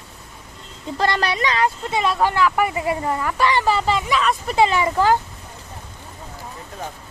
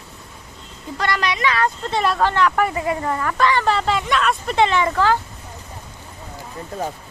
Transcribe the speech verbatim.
இப்போ நம்ம என்ன ஹாஸ்பிட்டல்ல இருக்கோம்? அப்பா கிட்ட கேட்குறோம். அப்பா நம்ம என்ன ஹாஸ்பிட்டல்ல இருக்கோம்?